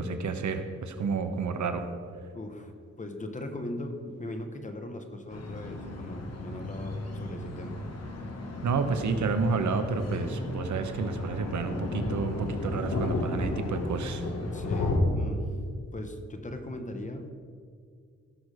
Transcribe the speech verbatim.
no sé qué hacer, es como, como raro. Uf, pues yo te recomiendo, me imagino que ya hablaron las cosas otra vez, o no, no han hablado sobre ese tema. No, pues sí, claro, hemos hablado, pero pues vos sabes que las cosas se ponen un poquito, un poquito raras cuando pasan ese tipo de cosas. Sí, mm, pues yo te recomendaría